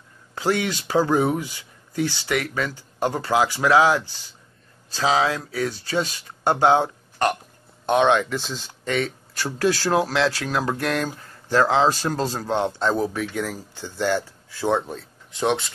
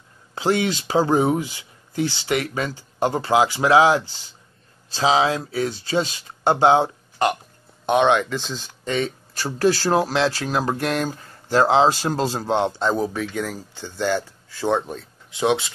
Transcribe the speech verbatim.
Please peruse the statement of approximate odds. Time is just about up. All right, this is a traditional matching number game. There are symbols involved. I will be getting to that shortly. So excuse